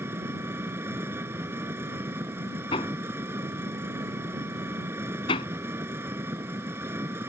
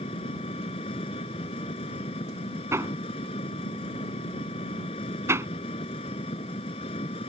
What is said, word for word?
(no speech)